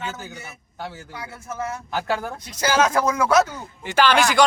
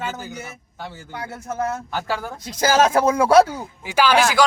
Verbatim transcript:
पागल साला हात काढ जरा. शिक्षकाला असं बोलू नको तू. इथं आम्ही शिकवणार